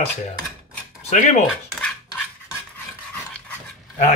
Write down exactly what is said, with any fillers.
Sea. Seguimos.